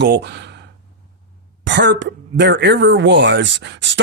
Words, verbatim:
perp there ever was.